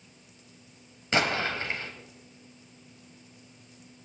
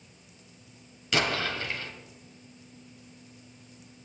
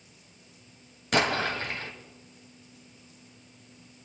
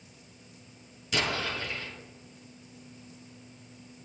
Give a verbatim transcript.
(no speech)